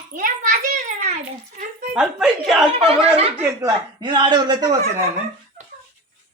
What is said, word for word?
ಅಲ್ಪ ಅಲ್ಪ ನೀನು ಆಡೋರ್ಲತ್ತೆ ಹೋಗ್ತೇನೆ ನಾನು